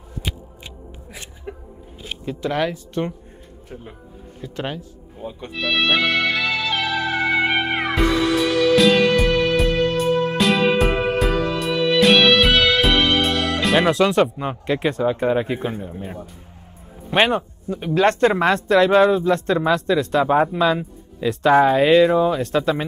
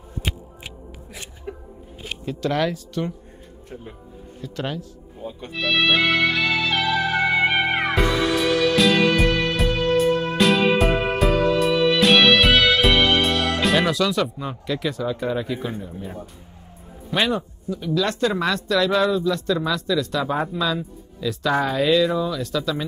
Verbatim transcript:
¿Qué traes tú? Chelo. ¿Qué traes? Me voy a acostar en menos. Bueno, Sunsoft, no, que que se va a quedar aquí conmigo, mira. Bueno, Blaster Master, hay varios Blaster Master, está Batman, está Aero, está también